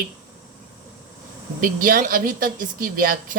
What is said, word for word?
विज्ञान अभी तक इसकी व्याख्या